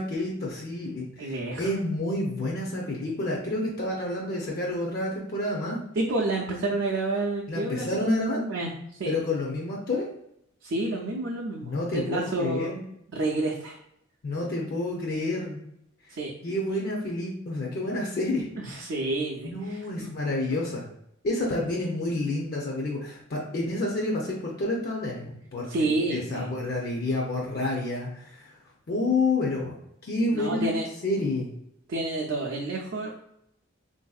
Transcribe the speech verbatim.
que he visto, sí. Lejos. Es muy buena esa película. Creo que estaban hablando de sacar otra temporada más. Tipo, la empezaron a grabar. ¿La empezaron a grabar? Eh, sí. ¿Pero con los mismos actores? Sí, los mismos, los mismos. No te puedo creer. Regresa. No te puedo creer. Sí. Qué buena película, o sea, qué buena serie. Sí. No, es maravillosa. Esa también es muy linda, esa película. Pa- en esa serie pasé por todo el estado de ánimo. Por sí, esa sí. Por alegría, por rabia. Uh, pero qué buena no, tiene, serie. Tiene de todo. El lejos